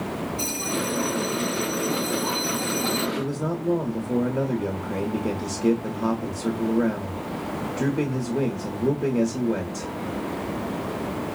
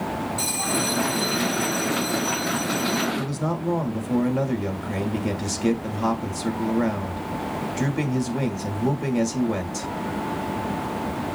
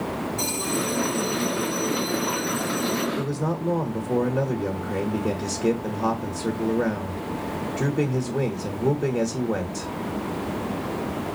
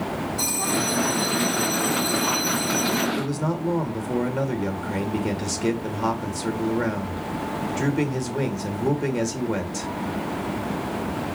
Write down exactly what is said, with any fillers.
It was not long before another young crane began to skip and hop and circle around, drooping his wings and whooping as he went.